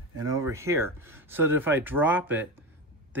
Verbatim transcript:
and over here, so that if I drop it,